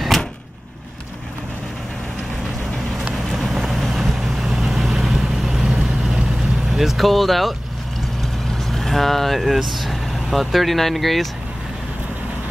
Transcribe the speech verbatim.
It is cold out. Uh, it is about thirty-nine degrees.